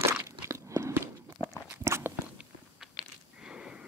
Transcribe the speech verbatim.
(no speech)